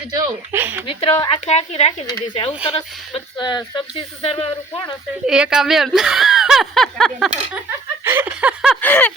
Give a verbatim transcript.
જો મિત્રો આખે આખી રાખી દીધી છે. આવું સરસ સબ્જી સુધારવા વાળું કોણ હશે? એક આ બેન.